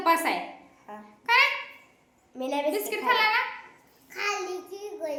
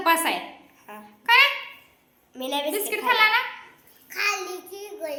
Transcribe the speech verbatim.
बसाय काय मी नाही बिस्किट खाल्ला ना खाली की